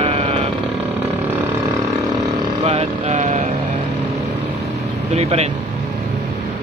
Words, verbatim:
Um, but, uh, tuloy pa rin.